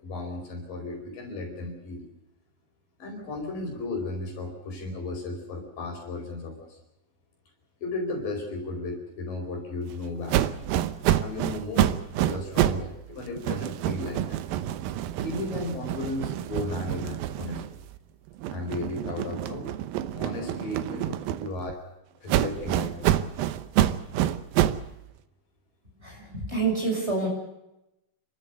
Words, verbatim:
bounce and forget. We can let them heal. And confidence grows when we stop pushing ourselves for past versions of us. You did the best you could with you know what you know well. Now you know more. You're stronger, even if it doesn't feel like that. Healing and confidence go hand in hand. I'm really proud of you. Honestly, you are reflecting. Thank you so